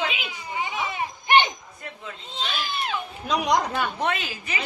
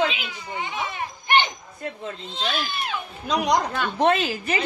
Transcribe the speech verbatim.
save गरिदिन्छ है number बोई